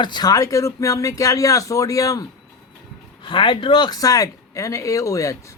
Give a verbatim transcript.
और क्षार के रूप में हमने क्या लिया, sodium hydroxide N A O H.